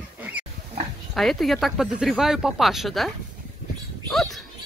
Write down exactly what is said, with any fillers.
А это, я так подозреваю, папаша, да? Вот.